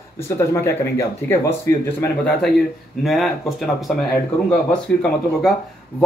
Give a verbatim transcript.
इसका तर्जुमा क्या करेंगे आप, ठीक है। वस्फिर, जैसे मैंने बताया था, ये नया क्वेश्चन आपके सामने ऐड करूंगा। वस्फिर का मतलब होगा